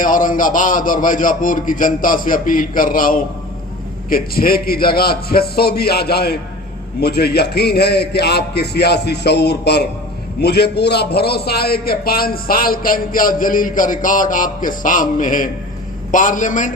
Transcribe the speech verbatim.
औरंगाबाद और वैजापुर की जनता से अपील कर रहा हूं कि छह की जगह छह सौ भी आ जाए, मुझे यकीन है कि आपके सियासी शऊर पर मुझे पूरा भरोसा है कि पांच साल का इम्तियाज जलील का रिकॉर्ड आपके सामने है। पार्लियामेंट